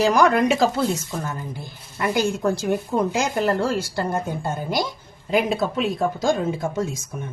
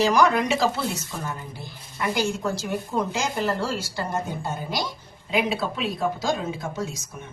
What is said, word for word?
ఏమో రెండు కప్పులు తీసుకున్నానండి. అంటే ఇది కొంచెం ఎక్కువ ఉంటే పిల్లలు ఇష్టంగా తింటారని రెండు కప్పులు, ఈ కప్పుతో రెండు కప్పులు తీసుకున్నాను.